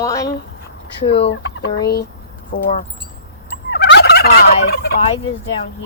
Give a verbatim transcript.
One, two, three, four, five. Five is down here.